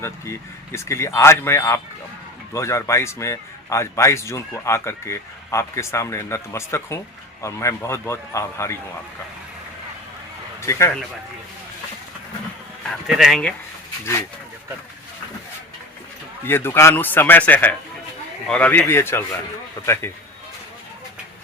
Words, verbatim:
मदद की। इसके लिए आज मैं आप दो हज़ार बाईस में आज बाईस जून को आकर के आपके सामने नतमस्तक हूं और मैं बहुत बहुत आभारी हूं आपका। ठीक है, धन्यवाद जी। आते रहेंगे जी जब तक। ये दुकान उस समय से है और अभी भी ये चल रहा है, बताइए।